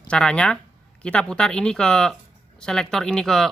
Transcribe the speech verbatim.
Caranya kita putar ini ke selektor ini ke